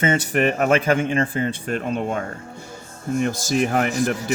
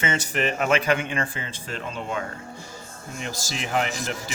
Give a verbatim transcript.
interference fit. I like having interference fit on the wire. And you'll see how I end up doing